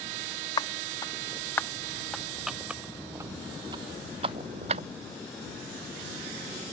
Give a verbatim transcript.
(no speech)